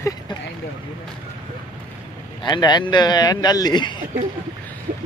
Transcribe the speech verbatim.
and and and Ali.